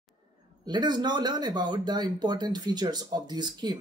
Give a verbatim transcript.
Let us now learn about the important features of this scheme.